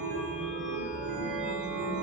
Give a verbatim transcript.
(no speech)